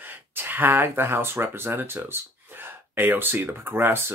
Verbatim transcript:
Tag the House representatives, A O C, the Progressives,